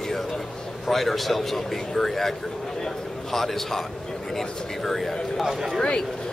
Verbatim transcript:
We, uh, we pride ourselves on being very accurate. Hot is hot, and we need it to be very accurate. Great.